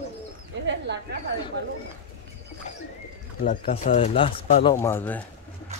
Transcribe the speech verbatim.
Esa es la casa de Maluma. La casa de las palomas, ve.